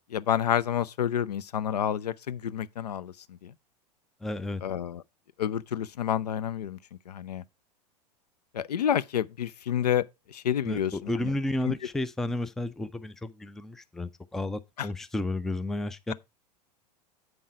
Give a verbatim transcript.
Ya, ben her zaman söylüyorum, insanlar ağlayacaksa gülmekten ağlasın diye. E evet. Eee, öbür türlüsüne ben dayanamıyorum çünkü, hani, ya, illaki bir filmde şeyi de Evet, o biliyorsun, hani, Ölümlü Dünya'daki şey sahne mesela o da beni çok güldürmüştür. Hani, çok ağlatmamıştır, böyle gözümden yaş gel